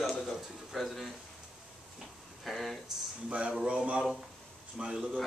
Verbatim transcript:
I look up to the president, parents. Anybody have a role model? Somebody look up